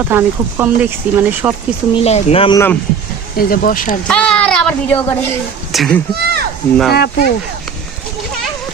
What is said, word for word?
কথা আমি খুব কম দেখছি, মানে সবকিছু মিলাই নাম নাম এই যে বসার আর আবার ভিডিও করে না আপু